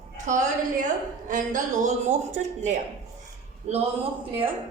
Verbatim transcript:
third layer and the lowermost layer. Lowermost layer